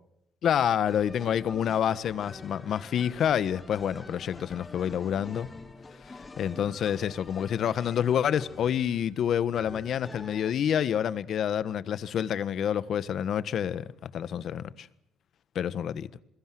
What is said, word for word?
Claro, y tengo ahí como una base más, más, más fija y después, bueno, proyectos en los que voy laburando. Entonces eso, como que estoy trabajando en dos lugares. Hoy tuve uno a la mañana hasta el mediodía y ahora me queda dar una clase suelta que me quedó los jueves a la noche hasta las once de la noche. Pero es un ratito.